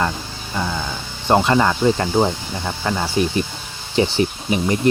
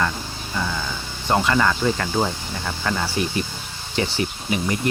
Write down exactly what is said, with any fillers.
สองขนาดด้วยกันด้วยนะครับขนาดสี่สิบ เจ็ดสิบ หนึ่งเมตร